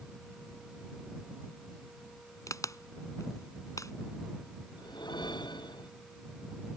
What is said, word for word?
(no speech)